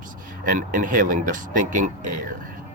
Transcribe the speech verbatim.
and inhaling the stinking air.